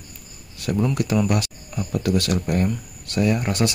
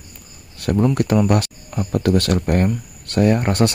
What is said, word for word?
Sebelum kita membahas apa tugas L P M, saya rasa